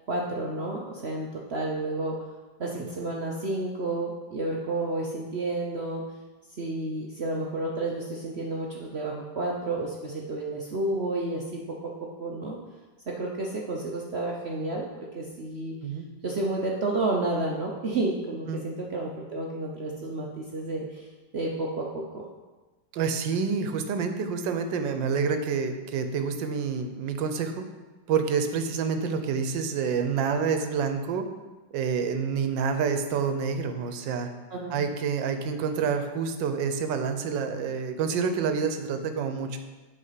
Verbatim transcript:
cuatro, ¿no? O sea, en total. Luego la siguiente semana cinco y a ver cómo me voy sintiendo. Si, si a lo mejor otra vez me estoy sintiendo mucho, pues le bajo cuatro, o si me siento bien, le subo y así poco a poco, ¿no? O sea, creo que ese consejo estaba genial porque sí, Ujú. yo soy muy de todo o nada, ¿no? Y como que Mm. siento que a lo mejor tengo que encontrar estos matices de, de poco a poco. Pues sí, justamente, justamente, me me alegra que que te guste mi mi consejo, porque es precisamente lo que dices, eh, nada es blanco, eh, ni nada es todo negro, o sea, Ajá, hay que hay que encontrar justo ese balance, la eh, considero que la vida se trata como mucho